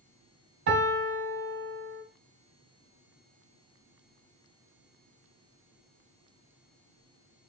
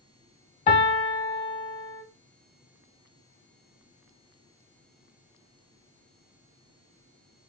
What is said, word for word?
(no speech)